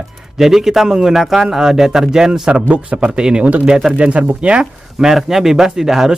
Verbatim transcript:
Jadi kita menggunakan uh, deterjen serbuk seperti ini. Untuk deterjen serbuknya mereknya bebas, tidak harus